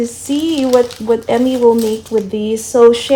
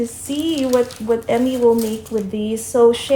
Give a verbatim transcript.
see what what Emmy will make with these. So